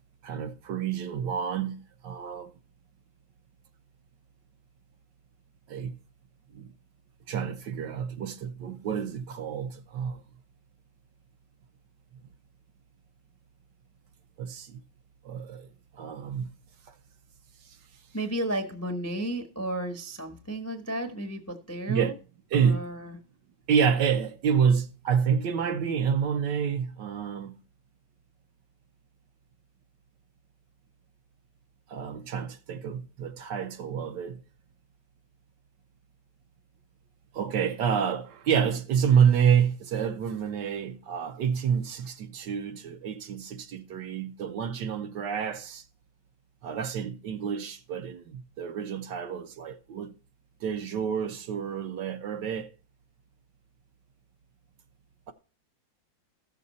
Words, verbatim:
kind of Parisian lawn, um, a trying to figure out what's the what is it called. Um, let's see. Uh, um, Maybe like Monet or something like that. Maybe yeah, Botero it, or yeah. It, it was. I think it might be a Monet. Um, I'm trying to think of the title of it. Okay. Uh, yeah, it's, it's a Monet. It's an Edward Monet, uh, eighteen sixty-two to eighteen sixty-three. The Luncheon on the Grass. Uh, that's in English, but in the original title, it's like Le Déjeuner sur l'herbe.